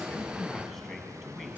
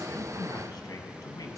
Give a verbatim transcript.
Demonstrated to me.